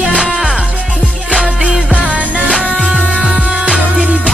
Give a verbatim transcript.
(no speech)